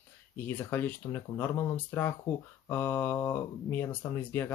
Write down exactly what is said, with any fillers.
I zahvaljujući tom nekom normalnom strahu mi jednostavno izbjegavamo